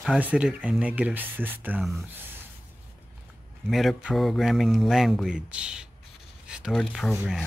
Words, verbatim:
Positive and negative systems. Metaprogramming language. Stored program.